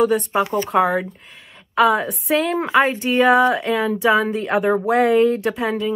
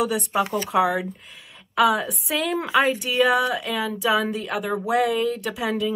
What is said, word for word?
this buckle card. Uh, same idea and done the other way, depending